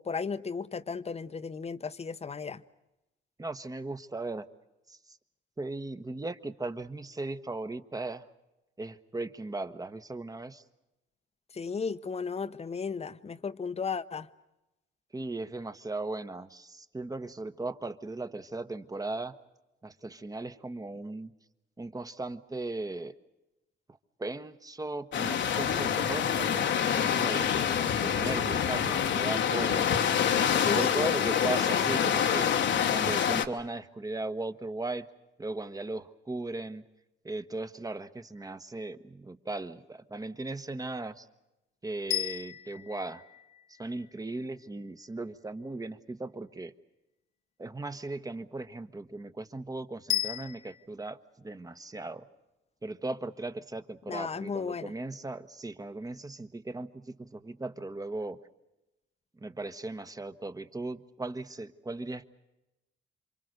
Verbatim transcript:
por ahí no te gusta tanto el entretenimiento así de esa manera. No, sí me gusta, a ver. Sí, diría que tal vez mi serie favorita es Breaking Bad. ¿La has visto alguna vez? Sí, cómo no, tremenda, mejor puntuada. Sí, es demasiado buena. Siento que sobre todo a partir de la tercera temporada hasta el final es como un, un constante suspenso, no sé si terror, como de, de nervios casi que te dan por, por todo lo que pasa, sí, desde cuando de pronto van a descubrir a Walter White, luego cuando ya lo descubren, eh, todo esto la verdad es que se me hace brutal. Ta- También tiene escenas que, que buah, son increíbles y siento que está muy bien escrita porque es una serie que a mí, por ejemplo, que me cuesta un poco concentrarme, me captura demasiado. Sobre todo a partir de la tercera temporada, No, es porque muy cuando buena. comienza, sí, cuando comienza sentí que era un poquito flojita, pero luego me pareció demasiado top. ¿Y tú cuál dice, cuál dirías